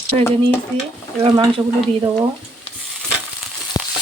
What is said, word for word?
ভেজে নিয়েছি, এবার মাংসগুলো দিয়ে দেবো।